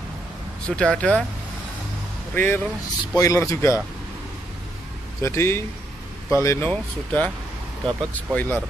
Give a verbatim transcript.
sudah ada rear spoiler juga. Jadi Baleno sudah dapat spoiler.